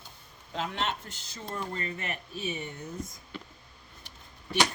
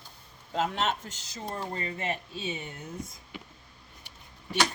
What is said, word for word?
but I'm not for sure where that is.